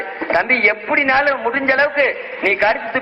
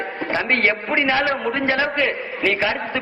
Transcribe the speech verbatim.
தம்பி எப்படினாலும் முடிஞ்ச அளவுக்கு நீ கடிச்சு